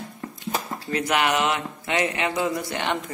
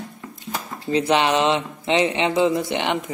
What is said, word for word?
Vịt già rồi. Đây em tôi nó sẽ ăn thử.